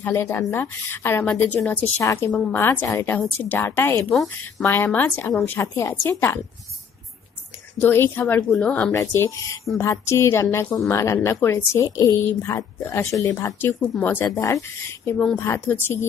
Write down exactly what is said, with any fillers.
ঝালের রান্না। আর আমাদের জন্য আছে শাক এবং মাছ, আর এটা হচ্ছে ডাটা এবং মায়া মাছ এবং সাথে আছে ডাল। তো এই খাবারগুলো আমরা যে ভাতটি রান্না মা রান্না করেছে, এই ভাত আসলে ভাতটিও খুব মজাদার এবং ভাত হচ্ছে গিয়ে